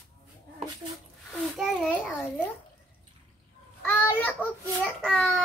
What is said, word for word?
Internet ở lớp, à, lớp ốp kia